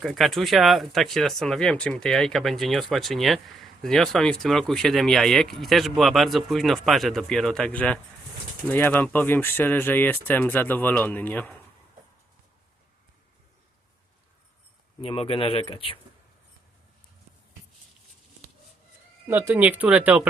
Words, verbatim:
Kaczusia, tak się zastanawiałem, czy mi te jajka będzie niosła, czy nie. Zniosła mi w tym roku siedem jajek i też była bardzo późno w parze dopiero, także no ja wam powiem szczerze, że jestem zadowolony, nie? Nie mogę narzekać. No to niektóre te